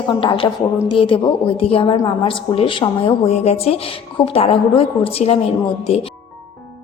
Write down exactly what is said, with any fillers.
এখন ডালটা ফোড়ন দিয়ে দেবো। ওইদিকে আমার মামার স্কুলের সময়ও হয়ে গেছে, খুব তাড়াহুড়োই করছিলাম এর মধ্যে।